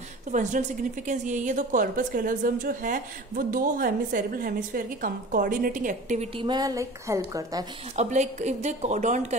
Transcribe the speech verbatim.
तो functional significance यही है। तो कॉर्पस कैलोजम जो है वो दो हेमी सेरेब्रल हेमिस्फीयर की कोऑर्डिनेटिंग एक्टिविटी में लाइक हेल्प करता है। अब लाइक इफ दे डोंट